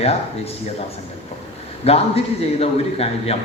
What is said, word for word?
ദേശീയതാ സങ്കല്പം. ഗാന്ധിജി ചെയ്ത ഒരു കാര്യം